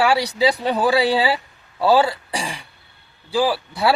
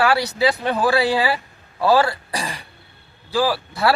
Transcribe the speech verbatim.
रफ्तार इस देश में हो रही है और जो धर्म